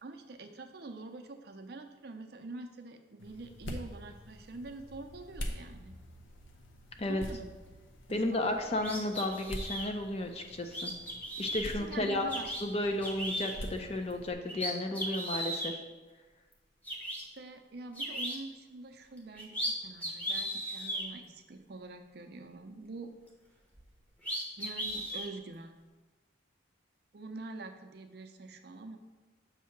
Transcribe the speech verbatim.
Ama işte etrafta da zorba çok fazla. Ben hatırlıyorum mesela üniversitede biri iyi olan arkadaşlarım beni zorbalıyordu yani. Evet. Benim de aksanımla dalga geçenler oluyor açıkçası. İşte şunun Sen mesela telaffuzu böyle olmayacaktı da şöyle olacaktı diyenler oluyor maalesef. işte ya bir de onun dışında şu bence çok önemli. Ben kendi ona eksiklik olarak görüyorum. Bu yani özgüven. Bu ne alaka diyebilirsin şu an ama